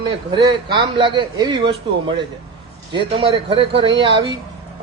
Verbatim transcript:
ઘરે કામ લાગે એવી વસ્તુઓ મળે છે, જે તમારે ખરેખર અહીંયા આવી